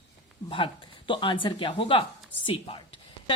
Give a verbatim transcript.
भाग। तो आंसर क्या होगा? C part.